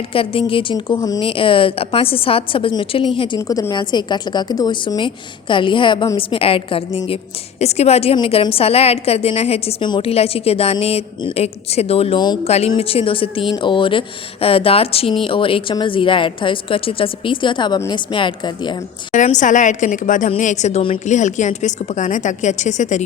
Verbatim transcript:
Add कर देंगे, जिनको हमने पाँच से सात सब्ज़ मिर्चें ली हैं, जिनको दरमियान से एक काट लगा के दो हिस्सों में कर लिया है। अब हम इसमें ऐड कर देंगे। इसके बाद ये हमने गरम मसाला ऐड कर देना है, जिसमें मोटी इलायची के दाने, एक से दो लौंग, काली मिर्चें दो से तीन और दार चीनी और एक चम्मच ज़ीरा ऐड था। इसको अच्छी तरह से पीस लिया था, अब हमने इसमें ऐड कर दिया है। गरम मसाला ऐड करने के बाद हमने एक से दो मिनट के लिए हल्की आंच पे इसको पकाना है ताकि अच्छे से तरी